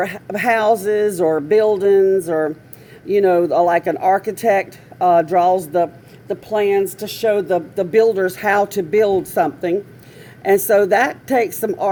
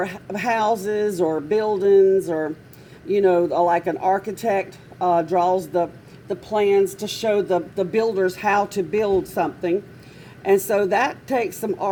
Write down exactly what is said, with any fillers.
houses or buildings, or, you know, like an architect uh, draws the, the plans to show the, the builders how to build something. And so that takes some art.